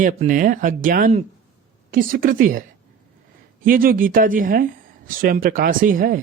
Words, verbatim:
अपने अज्ञान की स्वीकृति है। ये जो गीता जी है स्वयं प्रकाश ही है।